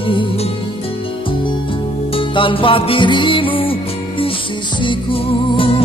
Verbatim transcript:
tanpa dirimu di sisiku.